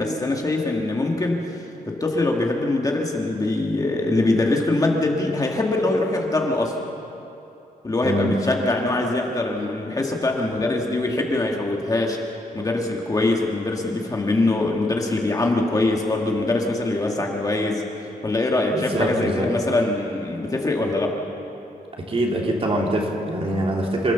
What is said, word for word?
بس انا شايف ان ممكن الطفل لو بيحب المدرس اللي, بي... اللي بيدرس له الماده دي هيحب ان هو يروح يحضر له اصلا، واللي هو هيبقى متشجع ان هو عايز يحضر الحصه بتاعت المدرس دي ويحب ما يفوتهاش. المدرس الكويس، المدرس اللي بيفهم منه، المدرس اللي بيعامله كويس برضه، المدرس مثلا اللي بيوزع جوائز. ولا ايه رايك؟ شايف حاجه بالظبط زي كده بالظبط. مثلا بتفرق ولا لا؟ اكيد اكيد طبعا بتفرق. يعني انا افتكر